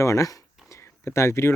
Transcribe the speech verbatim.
ആണ്. താല്പര്യമുള്ള